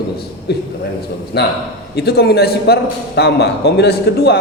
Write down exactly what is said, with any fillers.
Bagus. Wih, keren, bagus. Nah, itu kombinasi pertama. Kombinasi kedua